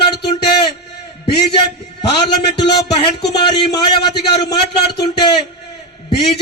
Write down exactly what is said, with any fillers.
మాట్లాడుతుంటే బీజేపీ పార్లమెంటులో బహన్ కుమారి మాయావతి గారు మాట్లాడుతుంటే బీజేపీ